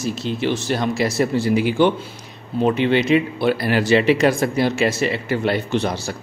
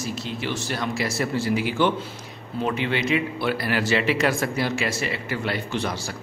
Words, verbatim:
सीखी कि उससे हम कैसे अपनी ज़िंदगी को मोटिवेटेड और एनर्जेटिक कर सकते हैं और कैसे एक्टिव लाइफ गुजार सकते हैं।